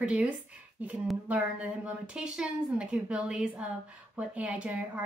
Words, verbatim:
produce. You can learn the implementations and the capabilities of what A I generated art